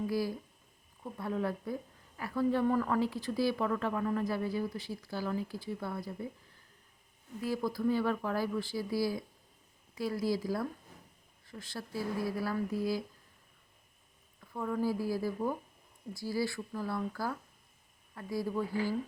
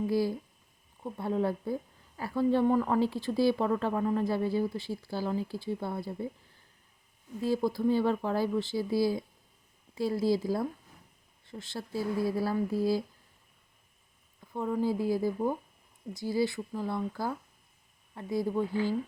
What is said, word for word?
সঙ্গে খুব ভালো লাগবে। এখন যেমন অনেক কিছু দিয়ে পরোটা বানানো যাবে, যেহেতু শীতকাল অনেক কিছুই পাওয়া যাবে। দিয়ে প্রথমে এবার কড়াই বসিয়ে দিয়ে তেল দিয়ে দিলাম, সরষের তেল দিয়ে দিলাম, দিয়ে ফোড়নে দিয়ে দেব জিরে, শুকনো লঙ্কা, আর দিয়ে দেবো হিং।